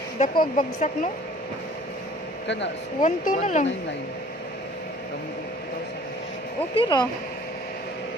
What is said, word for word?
Dako og bagsak no? Kana. one two na lang. Okay ra.